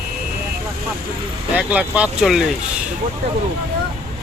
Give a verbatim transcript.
এক লাখ পাঁচচল্লিশ।